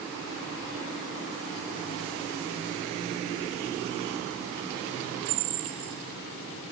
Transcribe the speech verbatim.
(no speech)